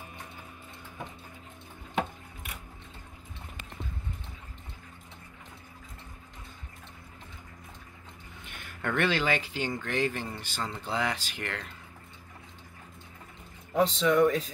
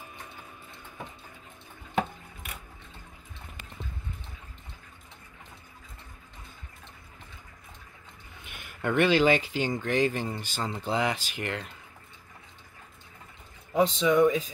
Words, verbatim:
I really like the engravings on the glass here. Also, if